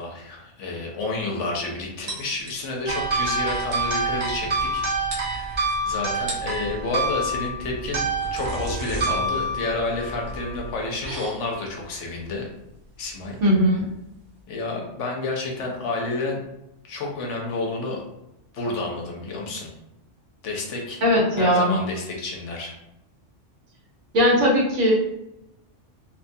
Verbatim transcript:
on yıllarca biriktirmiş. Üstüne de çok cüzi rakamlı bir kredi çektik. Zaten e, bu arada senin tepkin çok az bile kaldı. Diğer aile fertlerimle paylaşınca onlar da çok sevindi. İsmail. Hı hı. Ya ben gerçekten ailelerin çok önemli olduğunu burada anladım, biliyor musun? Destek, Evet her ya. zaman destekçinler. Yani tabii ki